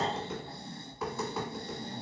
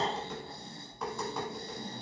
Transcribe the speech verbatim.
(no speech)